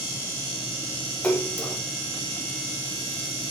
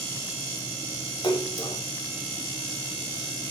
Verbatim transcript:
(no speech)